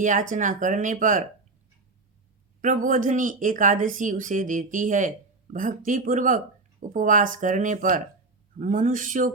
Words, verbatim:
याचना करने पर प्रबोधनी एकादशी उसे देती है। भक्ति पूर्वक उपवास करने पर मनुष्यों